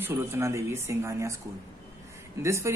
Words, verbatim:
Sulochana Devi Singhania School. In this very